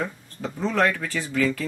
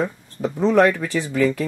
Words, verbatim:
The blue light which is blinking